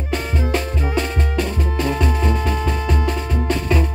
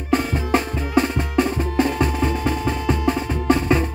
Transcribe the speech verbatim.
(no speech)